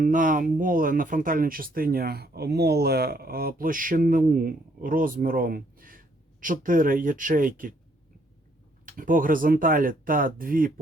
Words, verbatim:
На моле, на фронтальній частині моле площину розміром чотири ячейки по горизонталі та дві